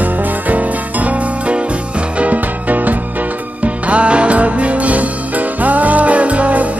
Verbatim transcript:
I love you, I love